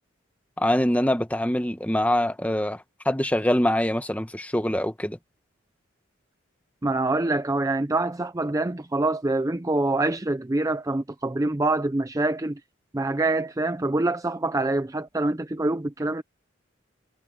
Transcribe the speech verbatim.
عن ان انا بتعامل مع آه، حد شغال معايا مثلا في الشغل او كده. ما انا هقول لك اهو، يعني انت واحد صاحبك ده انتوا خلاص بقى بينكوا عشره كبيره، فمتقبلين بعض بمشاكل بحاجات، فاهم؟ فبيقول لك صاحبك على عيب، حتى لو انت فيك عيوب بالكلام